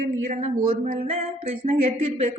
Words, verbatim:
ನೀರನ್ನು ಹೋದ್ಮೇಲೆ ಫ್ರಿಜ್ನಾಗ ಎತ್ತಿಡ್ಬೇಕು.